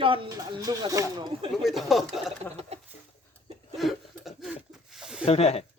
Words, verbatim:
จอนลุงกระทงลุงไม่โตเท่าไหร่